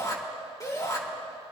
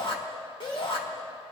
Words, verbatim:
(no speech)